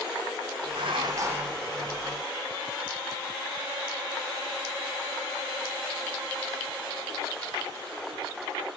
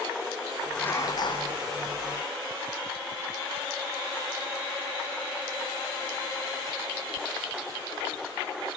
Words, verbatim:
(no speech)